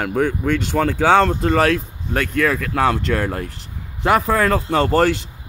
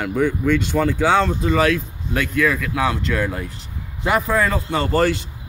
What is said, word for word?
And we we just want to get on with the life like you're getting on with your lives. Is that fair enough now, boys?